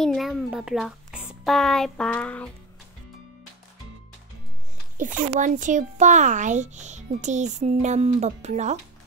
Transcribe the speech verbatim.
Numberblocks. Bye bye. If you want to buy these number blocks,